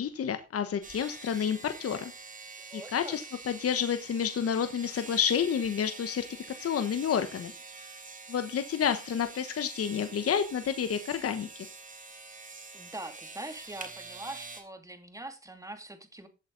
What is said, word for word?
а затем страны-импортера. И качество поддерживается международными соглашениями между сертификационными органами. Вот для тебя страна происхождения влияет на доверие к органике? Да, ты знаешь, я поняла, что для меня страна все-таки